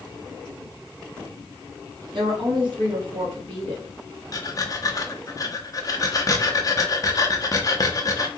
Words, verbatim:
There were only three or four who beat it.